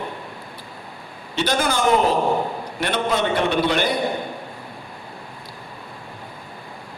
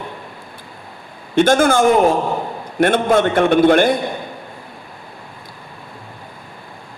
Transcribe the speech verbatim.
ಇದನ್ನು ನಾವು ನೆನಪು ಮಾಡಬೇಕಲ್ಲ ಬಂಧುಗಳೇ.